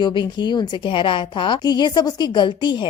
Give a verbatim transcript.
योबिंग ही उनसे कह रहा था कि ये सब उसकी गलती है